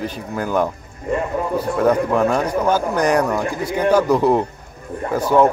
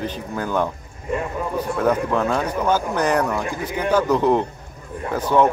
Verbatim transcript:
O bichinho comendo lá, ó. Esse pedaço de banana estão lá comendo, ó, aqui no esquentador. O pessoal